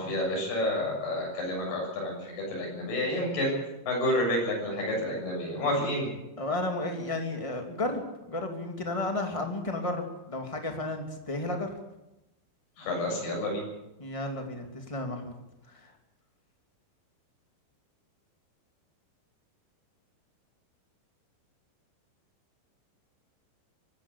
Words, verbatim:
يا باشا أكلمك أكتر عن الحاجات الأجنبية، يمكن أجر رجلك من الحاجات الأجنبية. موافقين؟ انا م... يعني آه، جرب جرب، يمكن انا انا ح- ممكن اجرب لو حاجه فعلا تستاهل اجرب. خلاص يلا بينا. يلا بينا، تسلم يا محمود.